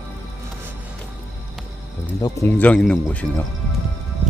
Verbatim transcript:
여기가 공장 있는 곳이네요.